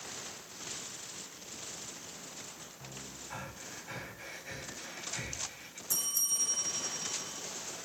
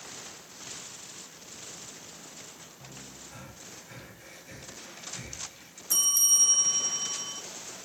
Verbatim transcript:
(no speech)